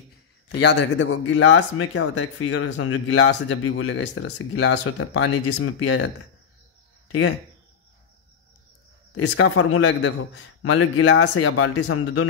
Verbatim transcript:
तो याद रखें, देखो गिलास में क्या होता है, एक फिगर समझो, गिलास जब भी बोलेगा इस तरह से, गिलास होता है पानी जिसमें पिया जाता है, ठीक है। तो इसका फार्मूला एक देखो, मान लो गिलास है या बाल्टी से हम दोनों